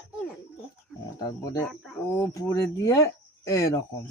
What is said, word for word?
তারপরে উপরে দিয়ে এরকম